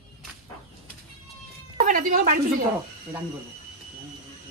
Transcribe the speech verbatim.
হবে না, তুমি আমার বাড়ি চলে যাও, রান্না করবো।